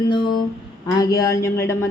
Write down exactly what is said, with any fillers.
ആകയാൽ ഞങ്ങളുടെ